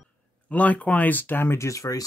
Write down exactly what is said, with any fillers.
Likewise, damage is very